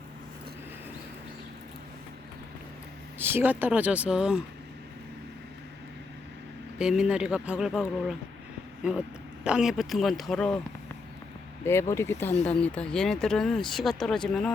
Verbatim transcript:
씨가 떨어져서 매미나리가 바글바글 올라. 땅에 붙은 건 덜어 내버리기도 한답니다. 얘네들은 씨가 떨어지면